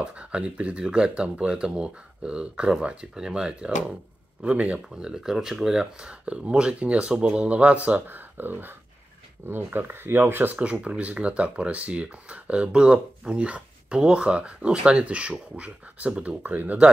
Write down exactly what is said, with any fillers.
а не передвигать там по этому э, кровати, понимаете? А он, вы меня поняли. Короче говоря, можете не особо волноваться. Э, ну, как я вам сейчас скажу приблизительно так по России. Э, было у них плохо, ну, станет еще хуже. Все буде Україна. Да,